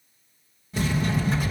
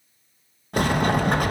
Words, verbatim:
(no speech)